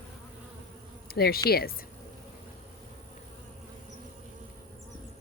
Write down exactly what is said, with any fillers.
There she is.